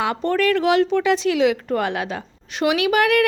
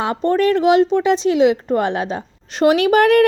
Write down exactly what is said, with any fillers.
কাপড়ের গল্পটা ছিল একটু আলাদা। শনিবারের